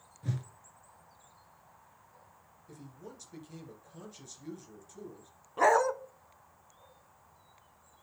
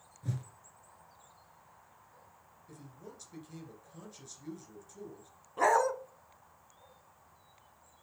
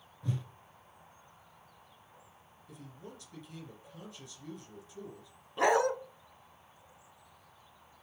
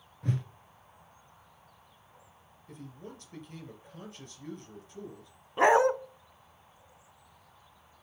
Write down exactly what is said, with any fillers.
If he once became a conscious user of tools,